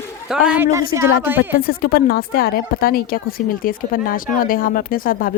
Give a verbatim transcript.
और हम लोग इसे जला के बचपन से इसके ऊपर नाचते आ रहे हैं। पता नहीं क्या खुशी मिलती है इसके ऊपर नाचने में। देखा हम अपने साथ भाभी